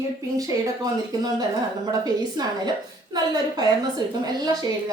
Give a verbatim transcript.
ഈ പിങ്ക് ഷെയ്ഡൊക്കെ വന്നിരിക്കുന്നതുകൊണ്ട് തന്നെ നമ്മുടെ ഫേസിനാണേലും നല്ലൊരു ഫെയർനെസ് കിട്ടും. എല്ലാ ഷെയ്ഡ്